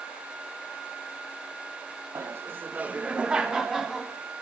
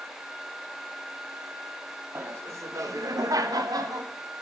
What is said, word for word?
(no speech)